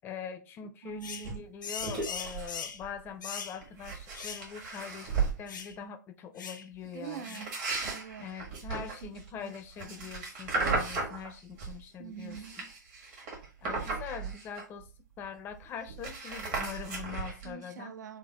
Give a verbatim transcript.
Eee, çünkü yeri geliyor, Peki eee, bazen bazı arkadaşlıklar oluyor, kardeşlikten bile daha kötü olabiliyor Değil yani. mi? Evet. Evet, her şeyini paylaşabiliyorsun, seviyorsun, her şeyini Hı hı. konuşabiliyorsun. Ay, güzel güzel dostluklarla karşılaşırız umarım bundan sonra da. İnşallah.